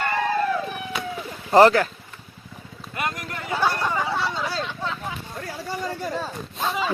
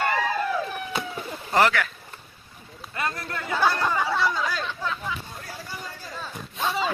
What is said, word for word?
okay